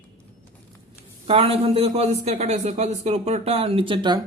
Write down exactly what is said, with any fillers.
কারণ এখান থেকে cos স্কয়ার কাটা গেছে, cos স্কয়ার উপরেরটা আর নিচেরটা